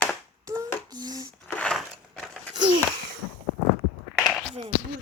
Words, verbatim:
Ve